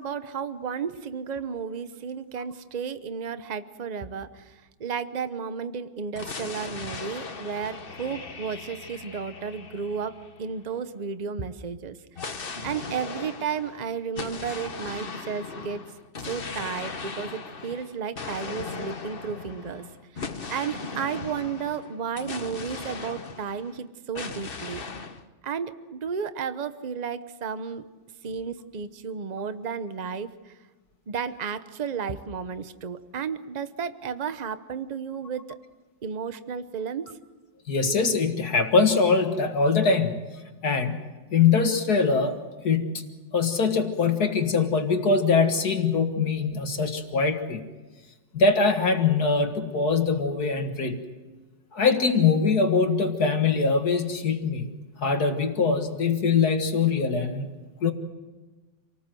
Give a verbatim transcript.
About how one single movie scene can stay in your head forever, like that moment in Interstellar movie where Cook watches his daughter grow up in those video messages. And every time I remember it, my chest gets so tight because it feels like time is slipping through fingers. And I wonder why movies about time hit so deeply. And do you ever feel like some scenes teach you more than life, than actual life moments do? And does that ever happen to you with emotional films? Yes, yes, it happens all the, all the time. And Interstellar, it's a, such a perfect example because that scene broke me in a such quiet way that I had uh, to pause the movie and breathe. I think movie about the family always hit me harder because they feel like so real and close.